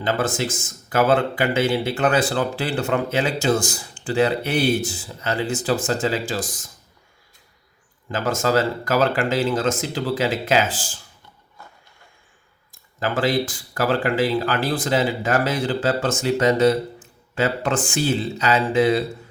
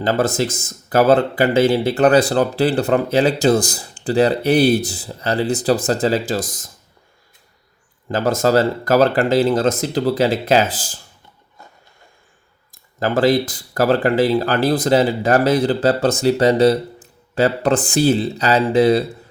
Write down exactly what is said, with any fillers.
Number six, cover containing declaration obtained from electors to their age and a list of such electors. Number seven, cover containing a receipt book and cash. Number eight, cover containing unused and damaged paper slip and paper seal and